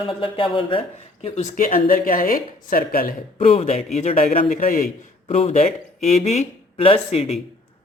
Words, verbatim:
मतलब क्या बोल रहा है कि उसके अंदर क्या है, एक सर्कल है। प्रूव दैट, ये जो डायग्राम दिख रहा है यही, prove that A B plus C D